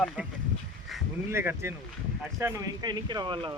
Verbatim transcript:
ఉన్నిలే cut చేయి నువ్వు. అచ్చా నువ్వు ఇంకా ఎన్నికి రావాలా?